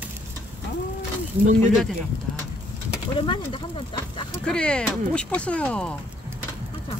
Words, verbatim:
아, 돌려야 되나 보다. 오랜만인데 한 잔 딱 딱 하자. 그래, 응. 보고 싶었어요. 하자.